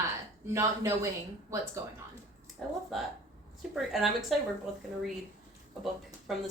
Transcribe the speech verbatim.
uh, not knowing what's going on. I love that. Super. And I'm excited we're both going to read a book from the